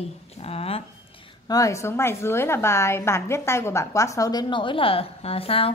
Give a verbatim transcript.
Đó. Rồi xuống bài dưới là bài bản viết tay của bạn quá xấu đến nỗi là à, sao?